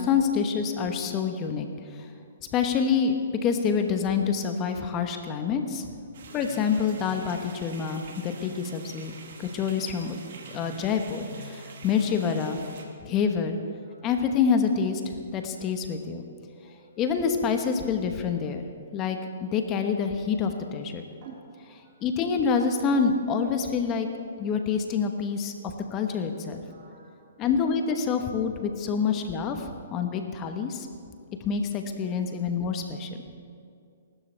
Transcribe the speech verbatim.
Rajasthan's dishes are so unique, especially because they were designed to survive harsh climates. For example, dal bati churma, gatti ki sabzi, kachoris from uh, Jaipur, mirchi vada, ghevar, everything has a taste that stays with you. Even the spices feel different there, like they carry the heat of the desert. Eating in Rajasthan always feel like you are tasting a piece of the culture itself. And the way they serve food with so much love on big thalis, it makes the experience even more special.